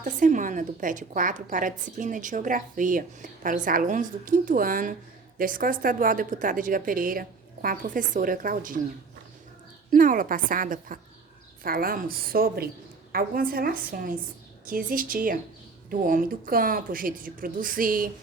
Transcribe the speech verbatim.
quarta semana do P E T quatro para a disciplina de Geografia, para os alunos do quinto ano da Escola Estadual Deputada Edgar Pereira, com a professora Claudinha. Na aula passada, fa- falamos sobre algumas relações que existiam do homem do campo, o jeito de produzir,